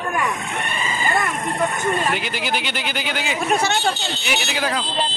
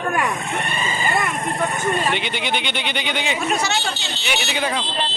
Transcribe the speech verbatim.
দেখি দেখি দেখি দেখি দেখি দেখি এদিকে দেখাও।